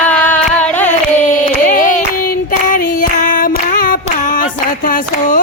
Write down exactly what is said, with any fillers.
રે તરિયામાં પાસ થશો